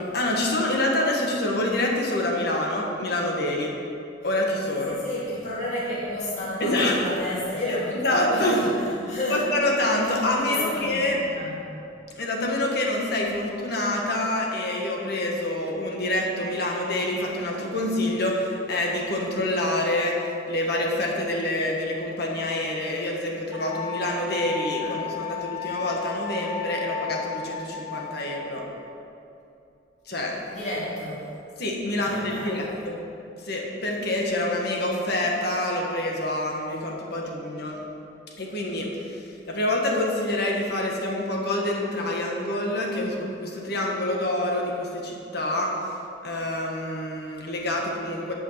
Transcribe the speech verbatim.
Ah, non ci sono, in realtà adesso ci sono voli diretti solo da Milano, Milano Veli. Ora ci sono. Sì, il problema è che costano. Esatto. Esatto. Costano tanto, a meno che. Esatto, a meno che non sei fortunata e io ho preso un diretto Milano Veli, infatti un altro consiglio è di controllare le varie offerte delle, delle compagnie aeree. Io ad esempio ho trovato un Milano Veli quando sono andata l'ultima volta a novembre e l'ho pagato duecentocinquanta euro. Cioè, diretto? Sì, Milano Veli diretto. Sì, perché c'era una mega offerta, l'ho preso a, non mi ricordo, a giugno. E quindi la prima volta consiglierei di fare, si chiama un po' Golden Triangle, che è questo triangolo d'oro di queste città, ehm, legate comunque